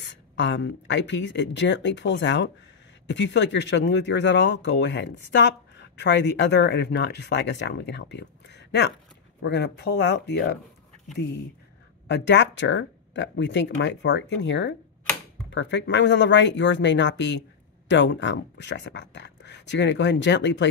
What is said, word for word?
um, eyepiece. It gently pulls out. If you feel like you're struggling with yours at all, go ahead and stop. Try the other, and if not, just flag us down. We can help you. Now, we're going to pull out the, uh, the adapter that we think might work in here. Perfect. Mine was on the right. Yours may not be. Don't um, stress about that. So you're going to go ahead and gently place